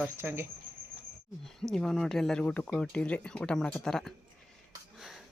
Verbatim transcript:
ಹಚ್ಚಂಗೆ ಇವಾಗ ನೋಡ್ರಿ ಎಲ್ಲರಿಗೂ ಊಟ ಕೊಟ್ಟಿವ್ರಿ ಊಟ ಮಾಡಕತ್ತಾರ